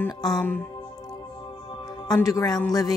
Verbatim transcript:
um, underground living.